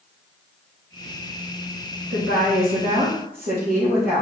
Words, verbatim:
"Good bye, Isabel," said he, without